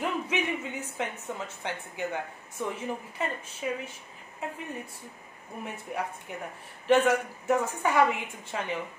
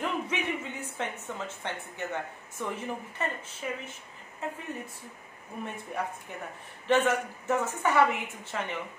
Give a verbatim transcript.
don't really really spend so much time together. So you know, we kind of cherish every little moment we have together. Does a does a sister have a YouTube channel?